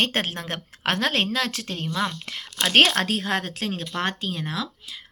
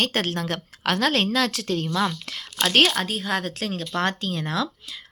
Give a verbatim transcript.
தரலாங்க. அதனால் என்ன ஆச்சு தெரியுமா, அதே அதிகாரத்தில் நீங்கள் பார்த்தீங்கன்னா